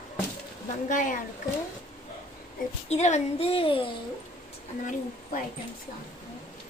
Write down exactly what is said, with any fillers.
வெங்காயம் இருக்கு. இதில் வந்து அந்த மாதிரி உப்பு ஐட்டம்ஸ்லாம் இருக்கும்.